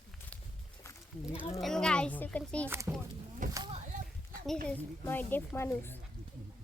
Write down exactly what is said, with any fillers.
And guys, you can see this is my deaf manus.